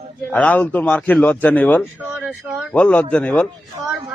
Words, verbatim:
রাহুল তোর মার খেয়ে লজ্জা নেই বল, বল লজ্জা নেই বল।